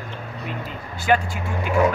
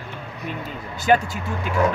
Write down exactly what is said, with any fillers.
Quindi siateci tutti che